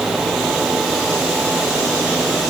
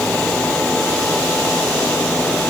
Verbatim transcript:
(no speech)